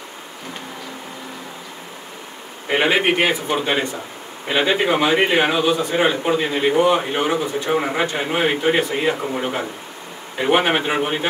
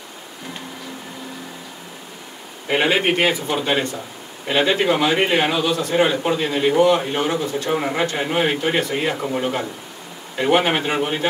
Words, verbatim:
El Atleti tiene su fortaleza. El Atlético de Madrid le ganó dos a cero al Sporting de Lisboa y logró cosechar una racha de nueve victorias seguidas como local. El Wanda Metropolitano